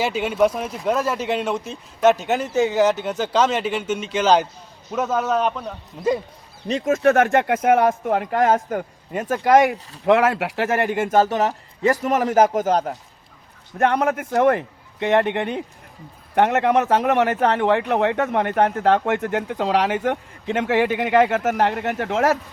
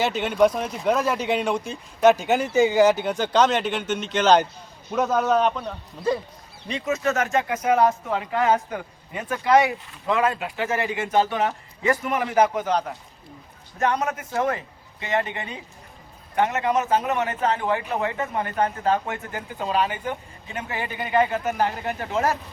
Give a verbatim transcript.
या ठिकाणी बसवण्याची गरज या ठिकाणी नव्हती, त्या ठिकाणी ते या ठिकाणचं काम या ठिकाणी त्यांनी केलं आहे. पुढं चाललं आपण म्हणजे निकृष्ट दर्जा कशाला असतो आणि काय असतं, यांचं काय फ्रॉड आणि भ्रष्टाचार या ठिकाणी चालतो ना, हेच तुम्हाला मी दाखवतो आता. म्हणजे आम्हाला ती सवय की या ठिकाणी चांगल्या कामाला चांगलं म्हणायचं आणि वाईटला वाईटच म्हणायचं आणि ते दाखवायचं, जनतेसमोर आणायचं की नेमकं या ठिकाणी काय करतात, नागरिकांच्या डोळ्यात